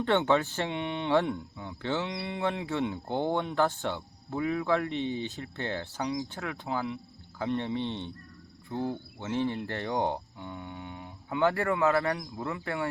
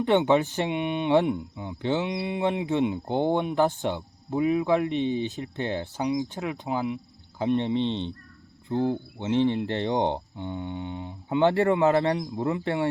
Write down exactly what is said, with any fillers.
병 발생은 병원균, 고온다습, 물관리 실패, 상처를 통한 감염이 주 원인인데요. 어, 한마디로 말하면 무름병은